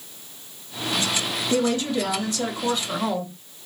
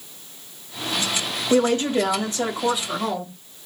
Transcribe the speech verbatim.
We laid you down and set a course for home.